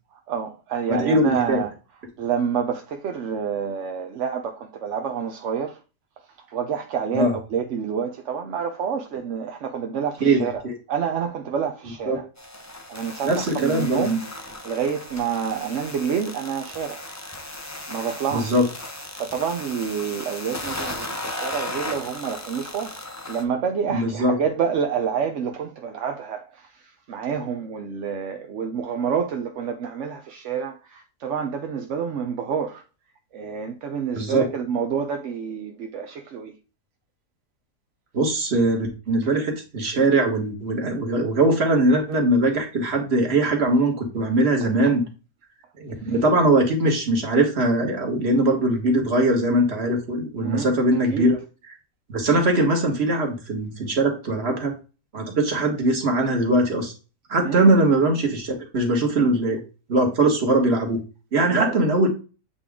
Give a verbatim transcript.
آه، أ يعني بادئينه من أنا البداية. لمّا بافتكر لعبة كنت بالعبها وأنا صغير وآجي أحكي عليها آه. لأولادي دلوقتي طبعًا ما يعرفوهاش، لإن إحنا كنا بنلعب في احكِ الشارع، لي. أنا أنا كنت بالعب في الشارع، بالضبط. أنا من ساعة ما نفس أصحى من الكلام النوم برضه. لغاية ما أنام بالليل أنا شارع، ما باطلعش، بالضبط. فطبعًا الأولاد ما بينزلوش في الشارع غير لو هُم رايحين مشوار، لمّا باجي أحكي بالضبط. حاجات بقى الألعاب اللي كنت بالعبها معاهم وال والمغامرات اللي كنا بنعملها في الشارع، طبعًا ده بالنسبة لهم انبهار. آآ، أنت بالنسبة لك بالضبط. الموضوع ده بي بيبقى شكله إيه؟ بُص، بالنسبة لي حتّة الشارع وال وال وج وجو فعلًا إن أنا لمّا باجي أحكي لحد أي حاجة عمومًا كنت باعملها زمان، يعني طبعًا هو أكيد مش مش عارفها أو لإن برضه الجيل اتغيّر زي ما أنت عارف وال اهم، والمسافة بيننا أكيد. كبيرة، بس أنا فاكر مثلًا في لعب في ال في الشارع كنت بالعبها ما أعتقدش حد بيسمع عنها دلوقتي أصلًا، حتى أنا إمم. لمّا بامشي في الشارع مش باشوف ال الأطفال الصغيّرة بيلعبوها، يعني لأ حتى من أول